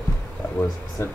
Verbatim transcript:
That was simple.